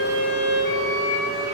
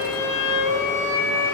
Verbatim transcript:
(no speech)